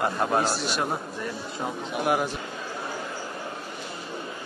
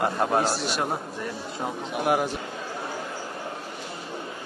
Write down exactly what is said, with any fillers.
مرحبا. İnşallah. Allah razı olsun.